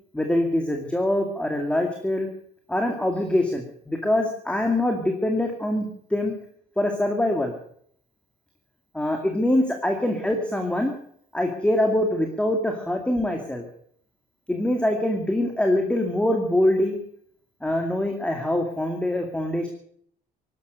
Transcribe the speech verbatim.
whether it is a job or a lifestyle or an obligation, because I am not dependent on them for a survival. Uh, it means I can help someone I care about without hurting myself. It means I can dream a little more boldly, uh, knowing I have found a foundation